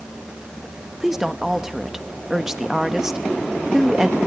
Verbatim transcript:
Please don't alter it, urged the artist, who, at